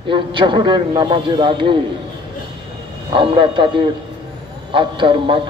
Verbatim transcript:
এই জোহরের নামাজের আগে আমরা তাদের আত্মার মাগফিরাত